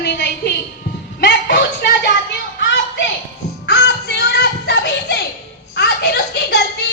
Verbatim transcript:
गई थी। मैं पूछना चाहती हूँ आपसे आपसे और आप सभी से, आखिर उसकी गलती